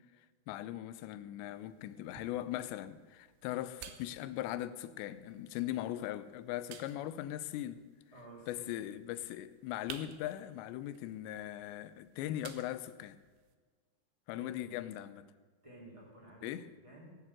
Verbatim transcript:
معلومة مثلا ممكن تبقى حلوة مثلا. تعرف مش أكبر عدد سكان، عشان دي معروفة أوي، أكبر عدد سكان معروفة إنها الصين. اه بس الصين. بس معلومة بقى، معلومة إن آه، تاني أكبر عدد سكان. المعلومة دي جامدة عامة. تاني اكبر عدد إيه؟ سكان.